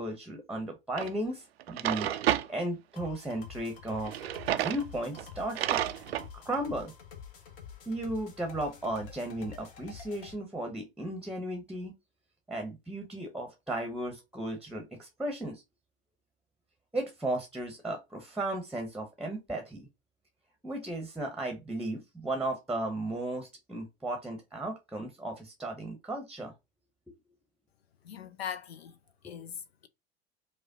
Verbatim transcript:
cultural underpinnings, the ethnocentric uh, viewpoint start to crumble. You develop a genuine appreciation for the ingenuity and beauty of diverse cultural expressions. It fosters a profound sense of empathy, which is, uh, I believe, one of the most important outcomes of studying culture. Empathy is